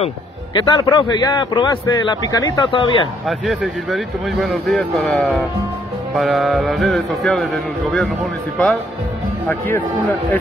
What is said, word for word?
¿Qué tal, profe? ¿Ya probaste la picanita o todavía? Así es, Gilberto, muy buenos días para, para las redes sociales del gobierno municipal. Aquí es una...